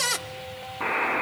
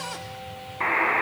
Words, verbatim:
(no speech)